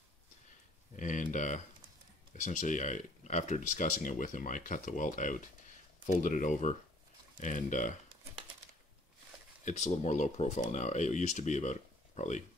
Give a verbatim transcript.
And uh, essentially, I, after discussing it with him, I cut the welt out, folded it over, and uh, it's a little more low profile now. It used to be about probably